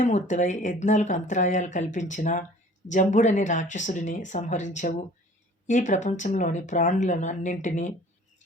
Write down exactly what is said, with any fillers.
మూర్తివై యజ్ఞాలకు అంతరాయాలు కల్పించిన జంబుడని రాక్షసుడిని సంహరించవు. ఈ ప్రపంచంలోని ప్రాణులను అన్నింటినీ